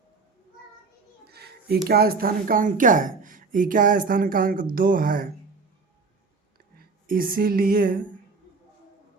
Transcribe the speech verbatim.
ई का स्थानांक क्या है? ई का स्थानांक दो है, इसीलिए